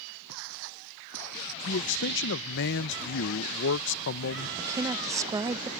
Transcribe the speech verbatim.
The extension of man's view works a moment. I cannot describe the